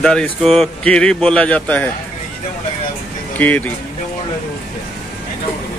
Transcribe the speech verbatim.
इधर इसको कीरी बोला जाता है, कीरी।